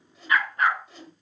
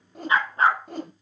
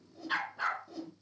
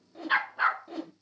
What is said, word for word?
(no speech)